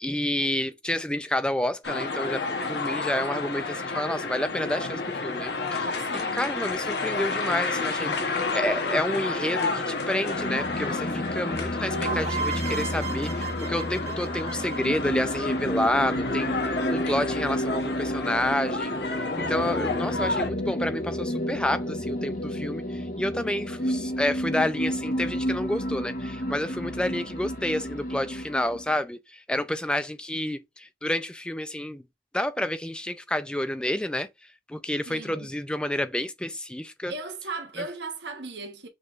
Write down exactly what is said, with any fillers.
E tinha sido indicado ao Oscar, né? Então, já, por mim, já é um argumento assim de falar, nossa, vale a pena dar chance pro filme, né? E, caramba, me surpreendeu demais, assim, eu achei que é, é um enredo que te prende, né? Porque você fica muito na expectativa de querer saber, porque o tempo todo tem um segredo ali a ser revelado, tem um plot em relação a algum personagem. Então, eu, nossa, eu achei muito bom. Pra mim, passou super rápido, assim, o tempo do filme. E eu também é, fui da linha, assim, teve gente que não gostou, né? Mas eu fui muito da linha que gostei, assim, do plot final, sabe? Era um personagem que, durante o filme, assim, dava pra ver que a gente tinha que ficar de olho nele, né? Porque ele foi introduzido de uma maneira bem específica. Eu, sab... eu já sabia que